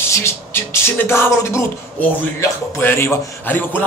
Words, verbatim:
si, si, se ne davano di brutto. Oh vigliacco, poi arriva, arriva quella